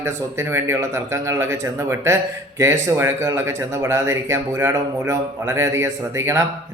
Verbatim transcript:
സ്വത്തിന് വേണ്ടിയുള്ള തർക്കങ്ങളിലൊക്കെ ചെന്നുപെട്ട് കേസ് വഴക്കുകളിലൊക്കെ ചെന്നുപെടാതിരിക്കാൻ പൂരാടവും മൂലവും വളരെയധികം ശ്രദ്ധിക്കണം.